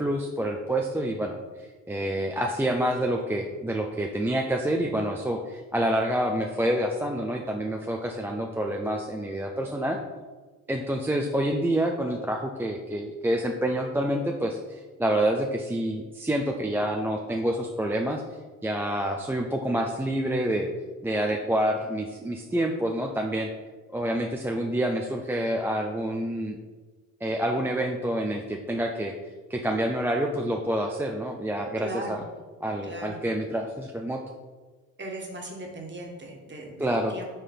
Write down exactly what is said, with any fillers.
plus por el puesto y bueno, eh, hacía más de lo que, de lo que tenía que hacer y bueno, eso a la larga me fue desgastando, ¿no? Y también me fue ocasionando problemas en mi vida personal. Entonces, hoy en día, con el trabajo que, que, que desempeño actualmente, pues la verdad es de que sí siento que ya no tengo esos problemas, ya soy un poco más libre de, de adecuar mis, mis tiempos, ¿no? También, obviamente, si algún día me surge algún, eh, algún evento en el que tenga que, que cambiar mi horario, pues lo puedo hacer, ¿no? Ya gracias a- Claro, al, al claro. que mi trabajo es remoto. Eres más independiente de, de tu Claro. tiempo.